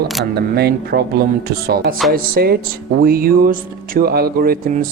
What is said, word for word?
and the main problem to solve. As I said, we used two algorithms